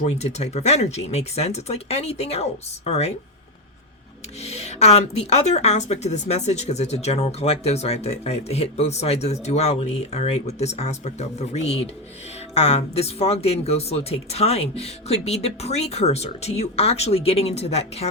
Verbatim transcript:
disjointed type of energy. Makes sense? It's like anything else. All right. Um, the other aspect to this message, because it's a general collective, so I have to I have to hit both sides of this duality, all right, with this aspect of the read. Um, this fog day and go slow take time could be the precursor to you actually getting into that